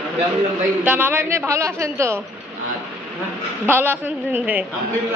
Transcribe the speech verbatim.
তা মামা এমনি ভালো আছেন তো? ভালো আছেন?